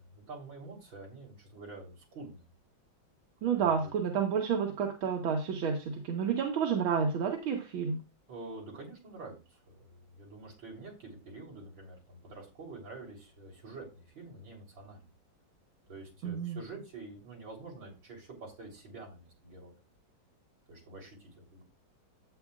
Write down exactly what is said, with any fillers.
Ну, там эмоции, они, честно говоря, скудные. Ну да, Вот. скудно. Там больше вот как-то, да, сюжет всё-таки. Но людям тоже нравятся, да, такие фильмы? Э, да, конечно, нравится. Я думаю, что и мне в какие-то периоды, например, там, подростковые, нравились, э, сюжетные фильмы, не эмоциональные. То есть, э, в Мгм. сюжете, и, ну, невозможно чаще всего поставить себя на место героя. То есть, чтобы ощутить эту игру.